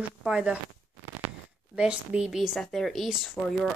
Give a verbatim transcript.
by the best B Bs that there is for your